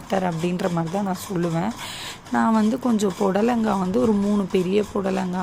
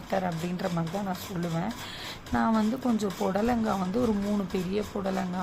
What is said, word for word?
Better அப்படின்ற மாதிரி தான் நான் சொல்லுவேன். நான் வந்து கொஞ்சம் புடலங்காய் வந்து ஒரு மூணு பெரிய புடலங்காய்